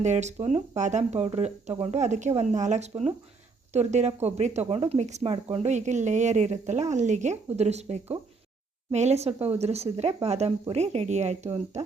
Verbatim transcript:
ಒಂದೆರಡು ಸ್ಪೂನು ಬಾದಾಮ್ ಪೌಡ್ರ್ ತೊಗೊಂಡು ಅದಕ್ಕೆ ಒಂದು ನಾಲ್ಕು ಸ್ಪೂನು ತುರಿದಿರೋ ಕೊಬ್ಬರಿ ತೊಗೊಂಡು ಮಿಕ್ಸ್ ಮಾಡಿಕೊಂಡು ಈಗ ಲೇಯರ್ ಇರುತ್ತಲ್ಲ ಅಲ್ಲಿಗೆ ಉದುರಿಸ್ಬೇಕು. ಮೇಲೆ ಸ್ವಲ್ಪ ಉದುರಿಸಿದ್ರೆ ಬಾದಾಮ್ ಪುರಿ ರೆಡಿ ಆಯಿತು ಅಂತ.